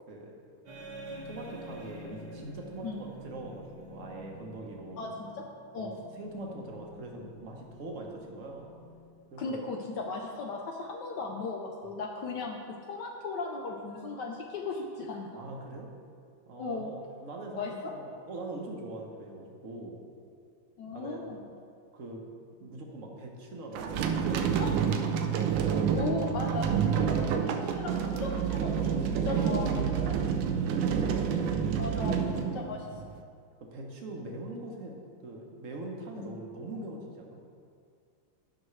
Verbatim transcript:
그 토마토탕에 진짜 토마토가 응. 들어가가지고 아예 건더기로 아, 진짜? 어 어. 생토마토 들어가서 그래서 맛이 더 맛있어진 거야. 근데 그래서 그거 진짜 맛있어. 나 사실 한 번도 안 먹어봤어. 나 그냥 그 토마토라는 걸 본 순간 시키고 싶지 않아. 아 그래? 어. 어 나는 맛있어? 어 나는 엄청 좋아하는 거래가지고 음. 나는 그 무조건 막 배추나 막 오, 아, 나 토마토랑 무조건 진짜 좋아하는데. 맞아, 진짜 맛있어. 그 배추 매운 곳에 그 매운탕에 넣으면 너무 매워지지 않아?